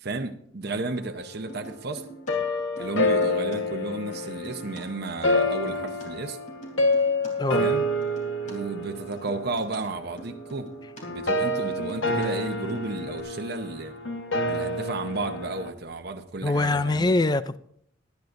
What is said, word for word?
فاهم؟ ده غالبا بتبقى الشله بتاعت الفصل، اللي هم بيبقوا غالبا كلهم نفس الاسم يا اما اول حرف في الاسم. اه. فاهم؟ وبتتقوقعوا بقى مع بعضيكوا، بتبقوا انتوا بتبقوا انتوا كده ايه الجروب ال- او الشله اللي اللي هتدافع عن بعض بقى، وهتبقى مع بعض في كل هو حاجه. يعني فاهم؟ ايه